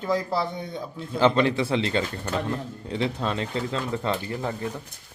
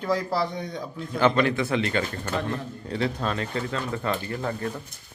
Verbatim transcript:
ਚਵਾਈ ਪਾਸ ਆਪਣੀ ਆਪਣੀ ਤਸੱਲੀ ਕਰਕੇ ਖੜਾ ਹਨਾ। ਇਹਦੇ ਥਾਣੇ ਕਰੀ ਤੁਹਾਨੂੰ ਦਿਖਾ ਦਈਏ ਲਾਗੇ ਤਾਂ